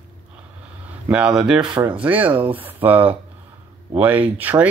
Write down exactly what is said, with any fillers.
Now the difference is the way trade